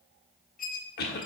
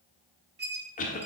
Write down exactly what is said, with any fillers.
(no speech)